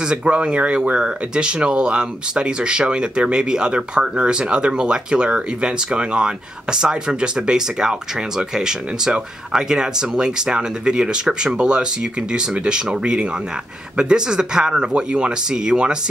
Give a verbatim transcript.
This is a growing area where additional um, studies are showing that there may be other partners and other molecular events going on aside from just a basic A L K translocation. And so I can add some links down in the video description below so you can do some additional reading on that. But this is the pattern of what you want to see. You want to see